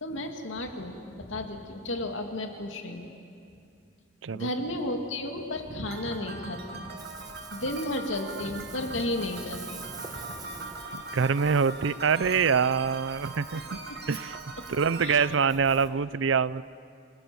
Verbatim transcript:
तो मैं स्मार्ट हूँ, बता देती हूँ। चलो अब मैं पूछ रही हूँ। चलो। घर में होती हूँ पर खाना नहीं खाती, दिन भर चलती हूँ पर कहीं नहीं जाती। घर में होती, अरे यार तुरंत गैस मारने वाला पूछ लिया आपने।